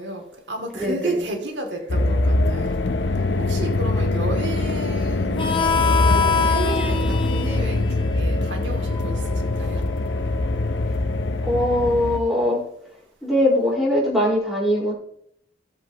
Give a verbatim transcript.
아마 그게 네네. 계기가 됐던 것 같아요. 혹시 그러면 여행 국내 여행 중에 다녀오신 거 있으신가요? 어, 네, 뭐 해외도 많이 다니고